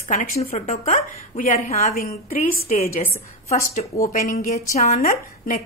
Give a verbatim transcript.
connection protocol, we are having three stages. First, opening a channel, next